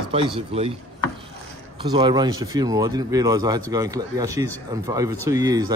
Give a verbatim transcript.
Basically, because I arranged a funeral, I didn't realise I had to go and collect the ashes, and for over two years